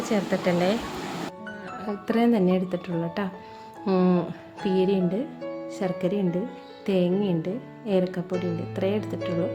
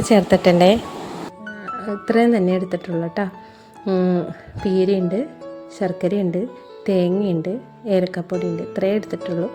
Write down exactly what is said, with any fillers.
ചേർത്തിട്ടുണ്ടേ. ഇത്രയും തന്നെ എടുത്തിട്ടുള്ളൂ കേട്ടോ. പീരയുണ്ട്, ശർക്കരയുണ്ട്, തേങ്ങയുണ്ട്, ഏലക്കപ്പൊടിയുണ്ട്, ഇത്രയേ എടുത്തിട്ടുള്ളൂ.